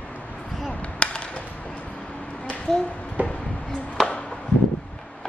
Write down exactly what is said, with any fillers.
Okay.